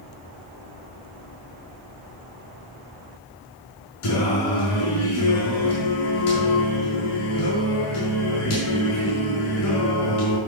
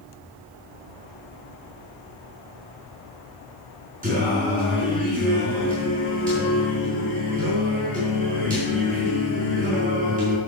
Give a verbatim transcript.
(no speech)